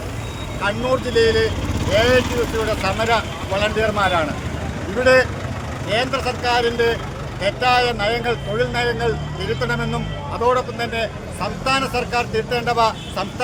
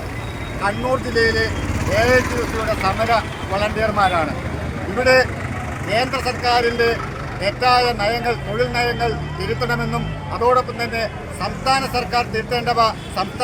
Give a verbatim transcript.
കണ്ണൂർ ജില്ലയിലെ A I T U സിയുടെ സമര വളണ്ടിയർമാരാണ്. ഇവിടെ കേന്ദ്ര സർക്കാരിൻ്റെ തെറ്റായ നയങ്ങൾ, തൊഴിൽ നയങ്ങൾ തിരുത്തണമെന്നും അതോടൊപ്പം തന്നെ സംസ്ഥാന സർക്കാർ തിരുത്തേണ്ടവ സംസ്ഥാന